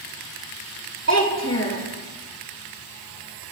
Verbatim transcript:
Echo.